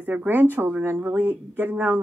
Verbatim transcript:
their grandchildren and really getting down